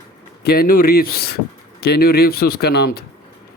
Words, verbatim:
Keanu Reeves Keanu Reeves उसका नाम था।